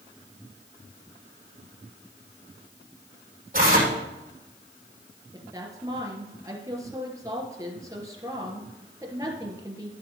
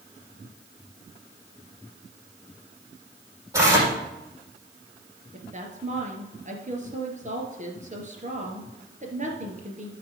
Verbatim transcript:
If that's mine, I feel so exalted, so strong, that nothing can be